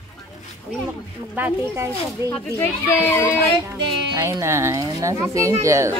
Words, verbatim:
Mag magbati kayo sa baby. Happy birthday! Happy birthday! Ay na, ayun na si Angel.